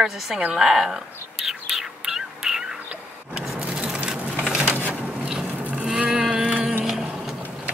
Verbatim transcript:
Birds are singing loud.